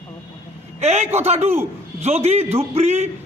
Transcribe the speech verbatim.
এই কথাটো যদি ধুবুৰী